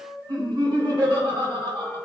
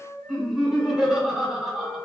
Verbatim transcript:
(no speech)